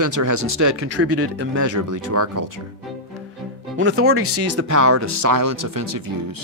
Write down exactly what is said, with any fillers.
Censor has instead contributed immeasurably to our culture. When authority sees the power to silence offensive views,